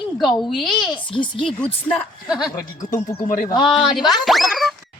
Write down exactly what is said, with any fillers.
gawi. Sige, sige, goods na. Murag gigutom po kumari ba? Ah, di ba?